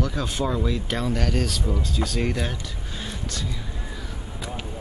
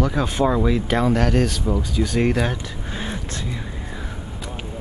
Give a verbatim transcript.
Look how far away down that is, folks. Do you see that? Let's see.